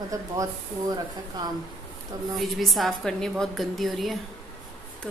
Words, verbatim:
मतलब बहुत वो रखा काम, तो फ्रिज भी साफ़ करनी है, बहुत गंदी हो रही है।